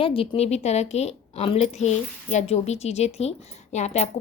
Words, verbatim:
जितने भी तरह के आमले थे या जो भी चीज़ें थी यहाँ पे आपको